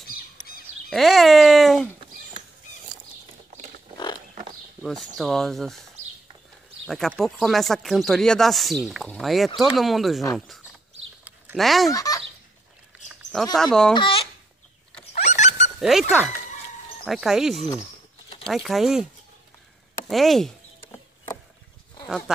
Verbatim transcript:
Ê! Gostosos. Daqui a pouco começa a cantoria das cinco. Aí é todo mundo junto. Né? Então tá bom. Eita! Vai cair, Zinho? Vai cair? Ei! Então tá.